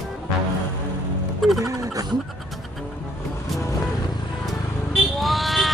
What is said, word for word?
Wow!